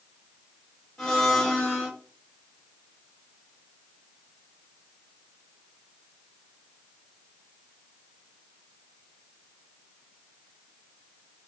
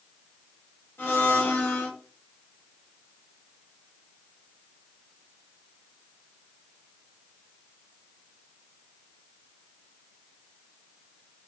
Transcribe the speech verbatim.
(no speech)